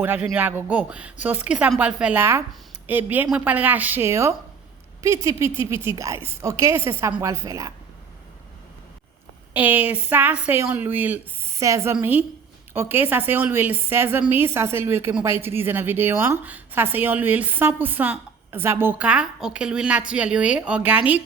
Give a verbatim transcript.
On a venu à gogo. So ce qui ça me va faire là, eh bien moi pas le racher yo. Petit petit petit guys. OK, c'est ça me va faire là. Et ça c'est une huile sesame. OK, ça c'est une huile sesame, ça c'est l'huile que moi pas utiliser dans la vidéo hein. Ça c'est une huile cent pour cent zaboka, OK, l'huile naturelle yo organique.